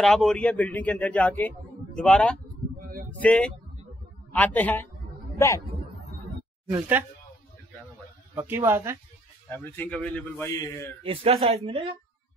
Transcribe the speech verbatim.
खराब हो रही है, बिल्डिंग के अंदर जाके दोबारा से आते हैं बैक। मिलता है, पक्की बात है। एवरीथिंग अवेलेबल भाई है। इसका साइज मिलेगा?